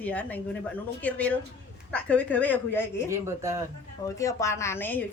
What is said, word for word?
Ya, nang gone Mbak Nunung kiril. Tak gawe-gawe ya Bu ya iki. Nggih mboten. Oh iki apa anane ya